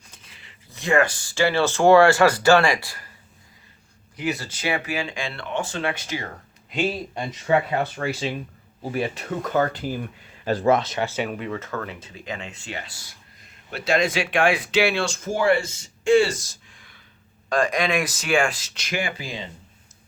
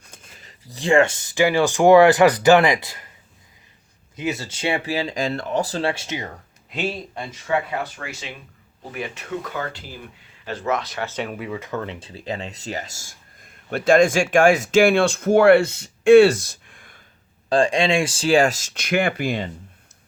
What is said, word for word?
Yes, Daniel Suarez has done it. He is a champion, and also next year, he and Trackhouse Racing will be a two-car team as Ross Chastain will be returning to the N A C S. But that is it, guys. Daniel Suarez is a N A C S champion.